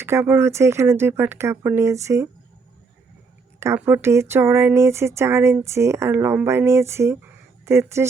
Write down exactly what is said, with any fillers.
কাপড় হচ্ছে এখানে দুই পাট কাপড় নিয়েছি। কাপড়টি চওড়ায় নিয়েছি চার ইঞ্চি আর লম্বায় নিয়েছি তেত্রিশ